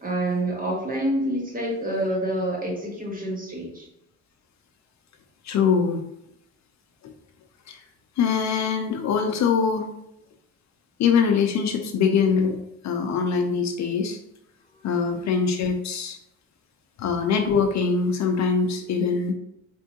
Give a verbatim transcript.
and offline feels like uh, the execution stage. True. And also, even relationships begin uh, online these days. Uh, friendships, uh, networking, sometimes even